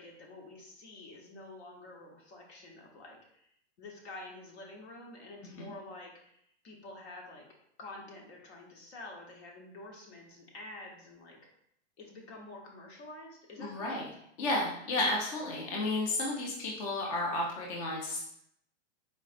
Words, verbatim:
it that what we see is no longer a reflection of, like, this guy in his living room, and it's Mhm. more like people have, like, content they're trying to sell, or they have endorsements and ads, and, like, it's become more commercialized. Is that correct? Right. Yeah. Yeah, absolutely. I mean, some of these people are operating on